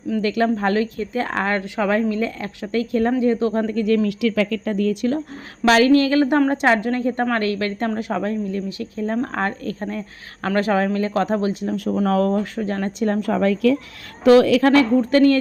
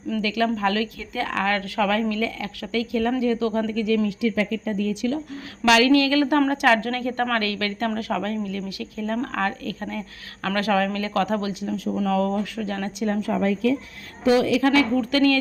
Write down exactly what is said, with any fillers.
দেখলাম ভালোই খেতে, আর সবাই মিলে একসাথেই খেলাম, যেহেতু ওখান থেকে যে মিষ্টির প্যাকেটটা দিয়েছিল বাড়ি নিয়ে গেলে তো আমরা চারজনে খেতাম, আর এই বাড়িতে আমরা সবাই মিলেমিশে খেলাম। আর এখানে আমরা সবাই মিলে কথা বলছিলাম, শুভ নববর্ষ জানাচ্ছিলাম সবাইকে। তো এখানে ঘুরতে নিয়ে